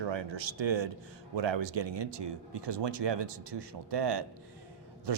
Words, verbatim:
I understood what I was getting into, because once you have institutional debt, there's